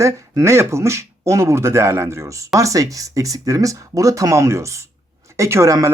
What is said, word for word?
de ne yapılmış onu burada değerlendiriyoruz. Varsa eksiklerimiz burada tamamlıyoruz. Ek öğrenmeler